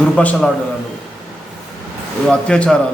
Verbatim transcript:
దుర్భాషలాడడాలు, అత్యాచారాలు,